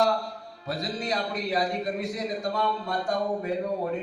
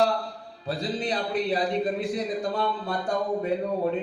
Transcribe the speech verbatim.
ભજનની આપણી યાદી કરવી છે અને તમામ માતાઓ બહેનો વડીલો